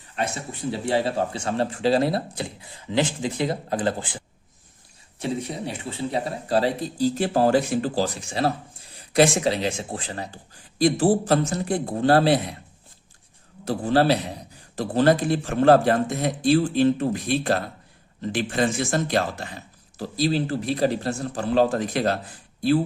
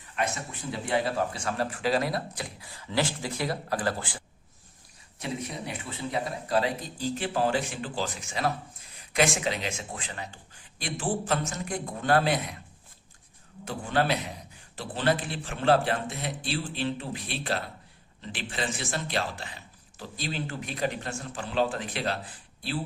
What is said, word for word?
ऐसा क्वेश्चन जब भी आएगा तो आपके सामने आप छूटेगा नहीं ना। चलिए नेक्स्ट देखिएगा अगला क्वेश्चन। चलिए देखिएगा नेक्स्ट क्वेश्चन क्या कर रहा है, कह रहा है कि ई के power x into cos x है ना। कैसे करेंगे ऐसे क्वेश्चन है तो ये दो फंक्शन के गुना में है, तो गुना में है तो गुना के लिए फॉर्मूला आप जानते हैं, यू इंटू भी का डिफरेंशिएशन क्या होता है। तो यू इंटू भी का डिफरेंशिएशन फॉर्मूला होता है, देखिएगा यू